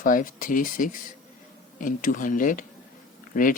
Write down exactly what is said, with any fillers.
five thirty-six into one hundred. Red